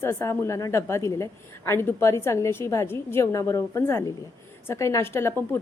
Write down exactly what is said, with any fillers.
असा हा मुलांना डब्बा दिलेला आहे आणि दुपारी चांगली अशी भाजी जेवणाबरोबर पण झालेली आहे. सकाळी नाश्त्याला पण